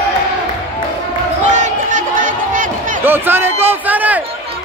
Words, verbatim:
Go, Sonny, go, Sonny!